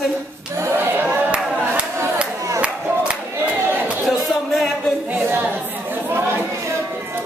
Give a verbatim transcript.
Till something happened.